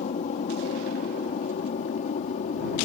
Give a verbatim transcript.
(no speech)